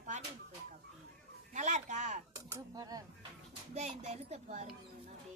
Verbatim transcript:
பாடிட்டு போயிருக்கா. நல்லா இருக்கா? சூப்பரா இருக்கு. இந்த இந்த எழுத்த பாருங்க.